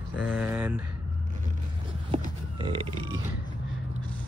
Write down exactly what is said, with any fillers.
and a